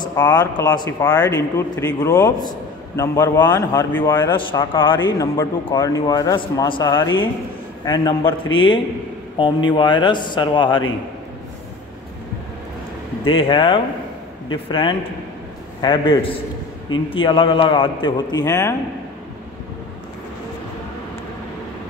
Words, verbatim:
are classified into three groups. Number one, herbivorous shakahari. Number two, carnivorous masahari. And number three, omnivorous sarvahari. They have different habits. इनकी अलग अलग आदतें होती हैं.